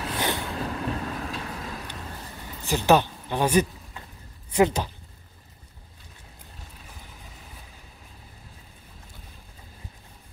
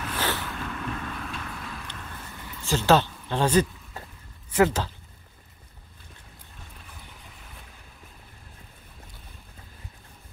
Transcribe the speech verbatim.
Senta, لا زيد سنتا